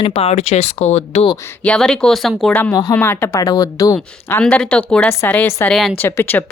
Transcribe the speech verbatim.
పాడు చేసుకోవద్దు, ఎవరి కోసం కూడా మొహమాట పడవద్దు, అందరితో కూడా సరే సరే అని చెప్పి చెప్పు